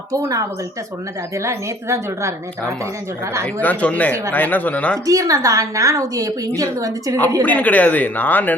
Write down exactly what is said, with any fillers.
அப்பவும் நான் அவங்கள்ட்ட சொன்னது அதெல்லாம் நேத்து தான் சொல்றாரு நேத்து ராத்திரி தான் சொல்றாரு அதுதான் சொன்னேன் நான் என்ன சொன்னேன்னா திடீர்னு அந்த ஞான உதயம் எப்ப இங்க இருந்து வந்துச்சு அப்படின்னு கிடையாது நான்